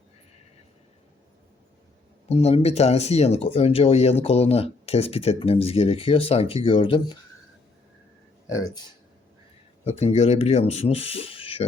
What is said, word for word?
Bunların bir tanesi yanık. Önce o yanık olanı tespit etmemiz gerekiyor. Sanki gördüm. Evet. Bakın görebiliyor musunuz? Şöyle.